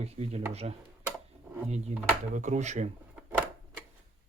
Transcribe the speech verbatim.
Их видели уже не единожды. Выкручиваем.